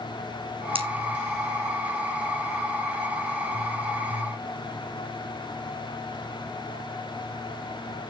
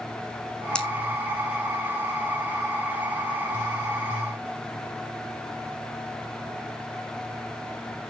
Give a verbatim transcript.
(no speech)